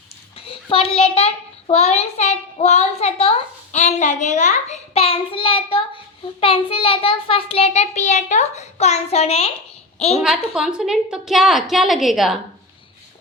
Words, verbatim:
For letter vowels है vowels है तो एन लगेगा. पेंसिल है तो पेंसिल है तो फर्स्ट लेटर पी है तो कॉन्सोनेंट. हाँ तो कॉन्सोनेंट तो क्या क्या लगेगा?